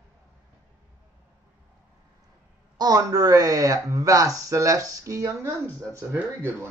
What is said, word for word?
Andrei Vasilevsky Young Guns. That's a very good one.